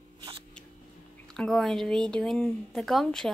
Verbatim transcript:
I'm going to be doing the gum challenge.